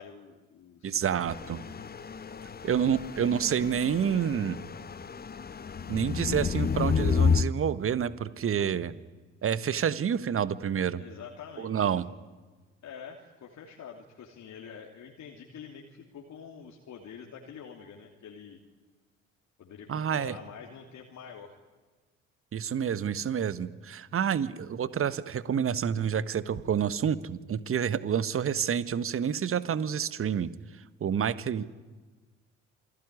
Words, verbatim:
Exato. Eu não, eu não sei nem, nem dizer assim para onde eles vão desenvolver, né? Porque é fechadinho o final do primeiro. Ou Exatamente. não? É, ficou fechado. Tipo assim, ele é- eu entendi que ele meio que ficou com os poderes daquele ômega, né? Que ele poderia Ah, controlar é. mais num tempo maior. Isso mesmo, isso mesmo. Ah, e outra recomendação, então, já que você tocou no assunto, um que lançou recente, eu não sei nem se já está nos streaming. O Mike,